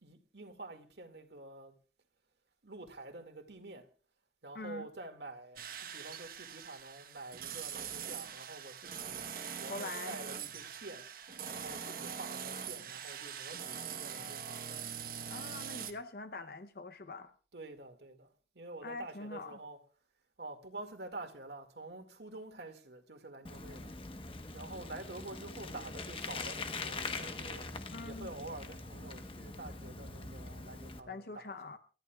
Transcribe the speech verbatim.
一硬化一片那个露台的那个地面，然后再买，比方说去迪卡侬买一个篮球架，然后我自己我买了一些线，然后自己画了线，然后就模拟一些。啊，那你比较喜欢打篮球是吧？对的，对的，因为我在大学的时候，哦，不光是在大学了，从初中开始就是篮球队，然后来德国之后打的就少了，也会偶尔跟朋友去大学的那个篮球场。篮球场。